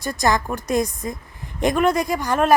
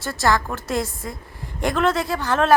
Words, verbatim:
চা করতে এসছে। এগুলো দেখে ভালো লাগে।